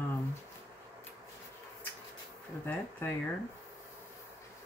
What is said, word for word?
Um, for that there.